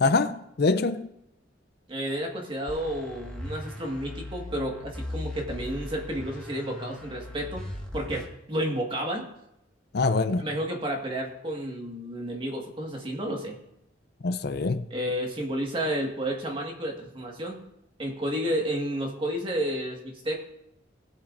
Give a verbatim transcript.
Ajá, de hecho. Eh, era considerado un ancestro mítico, pero así como que también un ser peligroso si era invocado sin respeto, porque lo invocaban. Ah, Me bueno, imagino que para pelear con enemigos o cosas así, no lo sé. está bien. Eh, simboliza el poder chamánico y la transformación. En, códice, en los códices mixtec